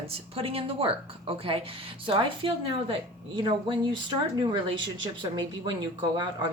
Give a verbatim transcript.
putting in the work, okay? So I feel now that, you know, when you start new relationships, or maybe when you go out on